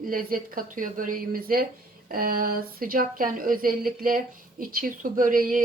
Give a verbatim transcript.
lezzet katıyor böreğimize. Ee, sıcakken özellikle içi su böreği